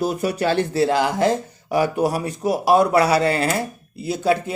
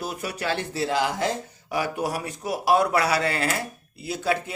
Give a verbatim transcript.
दो सौ चालीस दे रहा है, तो हम इसको और बढ़ा रहे हैं, ये कट के